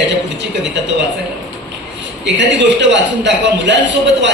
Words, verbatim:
त्याच्या पुढची कविता तो वाचायला. एखादी गोष्ट वाचून दाखवा मुलांसोबत.